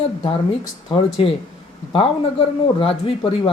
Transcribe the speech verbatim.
ધાર્મિક સ્થળ છે. ભાવનગરનો રાજવી પરિવાર